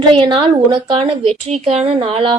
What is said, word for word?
இன்றைய நாள் உனக்கான வெற்றிக்கான நாளாக